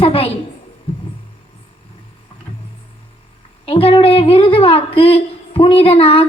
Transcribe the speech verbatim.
சபை. எங்களுடைய விருது வாக்கு புனித